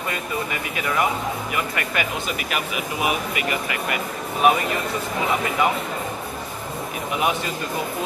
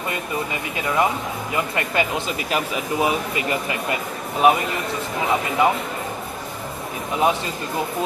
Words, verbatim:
For you to navigate around, your trackpad also becomes a dual finger trackpad, allowing you to scroll up and down. It allows you to go full